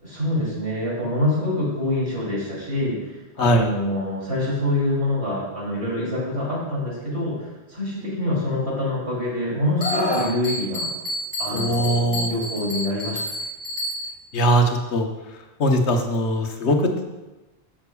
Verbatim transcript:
そうですね。やっぱものすごく好印象でしたし、あはい。の、最初そういうものが、あの、いろいろいざこざあったんですけど、最終的にはその方のおかげで、ものすごく有意義な、あの、おお。旅行になりましたね。いや、ちょっと、本日はその、すごく